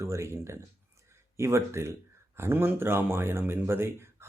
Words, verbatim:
வருகின்றன. இவற்றில் ஹனுமந்த் ராமாயணம் என்பதை